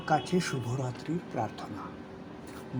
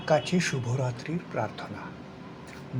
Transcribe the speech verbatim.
কাছে শুভরাত্রির প্রার্থনা।